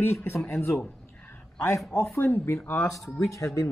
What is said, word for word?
Brief is from Enzo. I've often been asked which has been